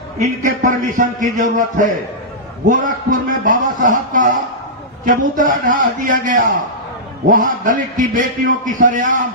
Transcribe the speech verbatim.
इनके परमिशन की जरूरत है। गोरखपुर में बाबा साहब का चबूतरा ढा दिया गया, वहां दलित की बेटियों की सरेआम